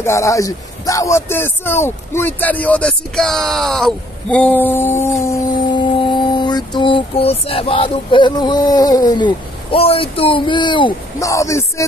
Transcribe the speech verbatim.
Garagem, dá uma atenção no interior desse carro, muito conservado pelo ano, oito mil novecentos